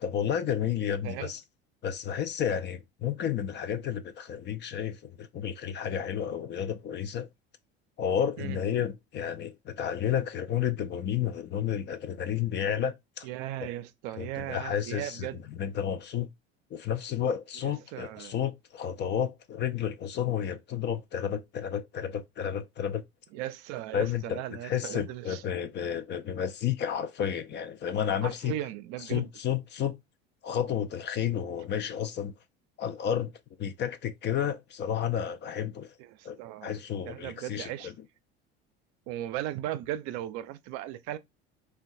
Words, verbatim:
طب والله جميل يا ابني، فاهم؟ بس بس بحس يعني ممكن من الحاجات اللي بتخليك شايف ان ركوب الخيل حاجه حلوه او رياضه كويسه، حوار ان امم. هي يعني بتعلي لك هرمون الدوبامين وهرمون الادرينالين بيعلى. يا يا اسطى، فبتبقى يا يا حاسس ان بجد. إن انت مبسوط، وفي نفس الوقت صوت يعني لسه. صوت خطوات رجل الحصان وهي بتضرب تربت تربت تربت تربت تربت. يسا فاهم يسا، انت لا لا يسا، بتحس ب- بجد ب- مش. ب- ب- بمزيكا حرفيا يعني. فاهم انا عن نفسي حرفيا ده صوت بجد. صوت صوت خطوة الخيل وهو ماشي اصلا على الارض وبيتكتك كده، بصراحة انا بحبه يعني. يا اسطى، بحسه لا لا بجد ريلاكسيشن عشق. كده. وما بالك بقى بجد لو جربت بقى اللي فعلا